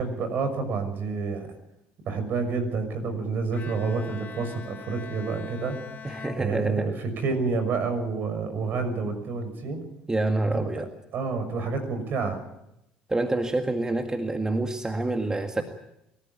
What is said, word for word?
اه طبعا دي بحبها جدا كده، وبالذات الغابات اللي في وسط افريقيا بقى كده. آه، في كينيا بقى و- وغندا والدول دي. يا نهار ابيض. بتبقى اه بتبقى حاجات ممتعة. طب انت مش شايف ان هناك ال- الناموس عامل سد